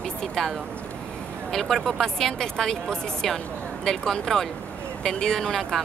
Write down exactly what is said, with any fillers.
visitado. El cuerpo paciente está a disposición del control, tendido en una cama.